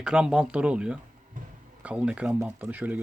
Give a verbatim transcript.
ekran bantları oluyor. Kalın ekran bantları şöyle